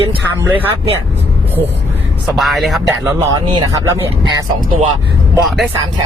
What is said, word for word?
เย็นฉ่ำเลยครับเนี่ยโอ้สบายเลยครับแดดร้อนๆนี่นะครับแล้วมีแอร์สองตัวเบาะได้สามแถว